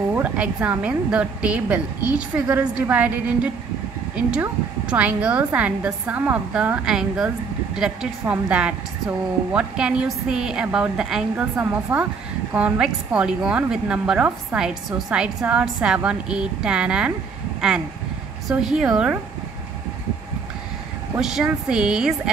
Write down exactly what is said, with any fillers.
Examine the table. Each figure is divided into into triangles and the sum of the angles deducted from that. So what can you say about the angle sum of a convex polygon with number of sides? So sides are seven, eight, ten and n. So here question says